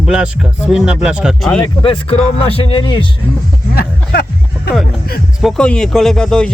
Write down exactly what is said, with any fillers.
Blaszka, słynna blaszka. Czyli... Ale bezkromna się nie liczy. Spokojnie. Spokojnie, kolega dojdzie.